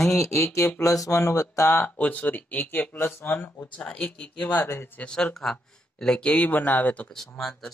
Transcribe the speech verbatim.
અહીં a k plus one વત્તા ઓ sorry a k plus one ઓછા a k કેવા રહે છે? સરખા. એટલે કેવી બનાવે? તો કે સમાંતર